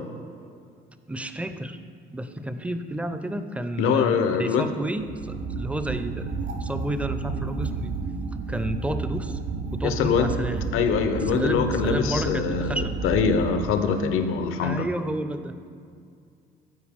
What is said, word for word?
مش فاكر، بس كان في في لعبه كده كان اللي هو زي الواد- صابوي، اللي هو زي صابوي ده اللي مش عارف الراجل اسمه ايه، كان تقعد تدوس وتقعد يس تنط على الواد سلالم ايوه ايوه الواد اللي هو كان سلالم لابس مره كانت آه، خشب. طاقية خضرا تقريبا ولا حمرا. ايوه هو الواد ده.